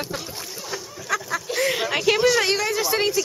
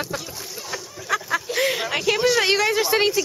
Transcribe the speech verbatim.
I can't believe that you guys are sitting together.